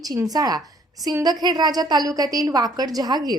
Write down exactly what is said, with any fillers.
चिंचाळा, सिंदखेड राजा तालुक्यातील वाकड जहागीर